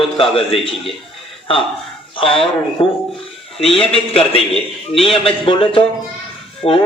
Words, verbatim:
कागज देखेंगे, हाँ, और उनको नियमित कर देंगे। नियमित बोले तो वो